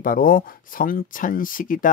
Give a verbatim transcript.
바로 성찬식이다